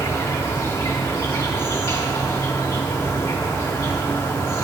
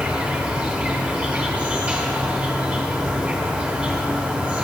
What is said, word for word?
(no speech)